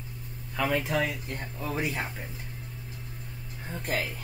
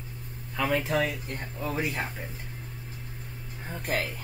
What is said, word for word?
How many times it already happened? Okay.